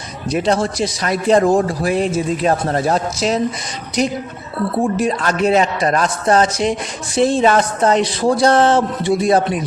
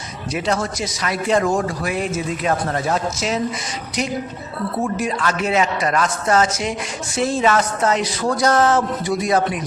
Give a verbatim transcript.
যেটা হচ্ছে সাঁইথিয়া রোড হয়ে যেদিকে আপনারা যাচ্ছেন ঠিক কুকুরডির আগের একটা রাস্তা আছে, সেই রাস্তায় সোজা যদি আপনি